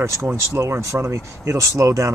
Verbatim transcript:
starts going slower in front of me, it'll slow down.